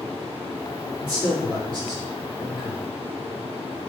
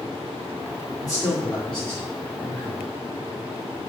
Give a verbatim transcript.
It's still blood, sister.